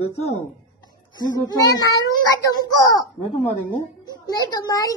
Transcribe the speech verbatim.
मैं मारूंगा तुमको। मैं तो मारेंगे। मैं तो मारी